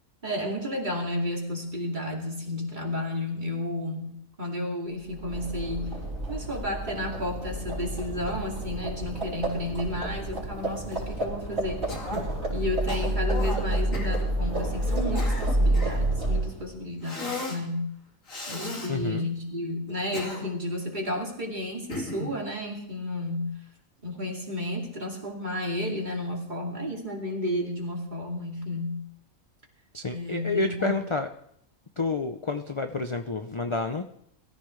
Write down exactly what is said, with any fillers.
É, é muito legal, né, ver as possibilidades, assim, de trabalho. Eu, quando eu, enfim, comecei, começou a bater na porta essa decisão, assim, né, de não querer empreender mais, eu ficava, nossa, mas o que que eu vou fazer? E eu tenho cada vez mais me dado conta, assim, que são muitas possibilidades, muitas possibilidades, né? E a Uhum. gente, né, enfim, de você pegar uma experiência sua, né, enfim, um, um conhecimento e transformar ele, né, numa forma, é isso, né, vender ele de uma forma, enfim. Sim. E- Eu ia te perguntar, tu, quando tu vai, por exemplo, mandar, não?